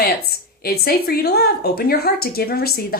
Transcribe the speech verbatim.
It's safe for you to love. Open your heart to give and receive the